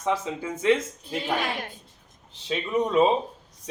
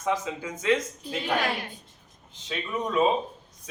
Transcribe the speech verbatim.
answer sentences দেখায়, সেগুলো হলো